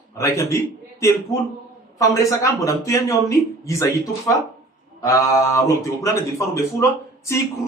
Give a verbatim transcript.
raika amby telopolo. Fa miresaka mbola mitoy eo amin'ny iza hitoko fa roa amby dimampolo andro de faharoa amby folo tsy